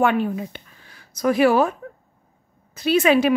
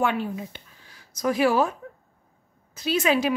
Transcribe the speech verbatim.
one unit. So here three centimeters